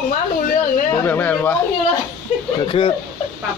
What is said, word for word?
ว่ารู้เรื่องเลยรู้เรื่องแน่นวะก็คือปรับ